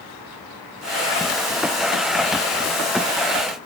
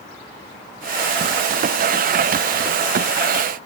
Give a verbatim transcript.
(no speech)